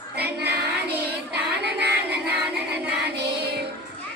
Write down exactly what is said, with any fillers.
தன்னானே தானனானே